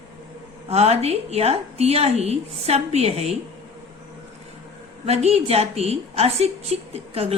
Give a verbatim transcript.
आदि या तियाही सभ्य है। वगी जाति अशिक्षित कगला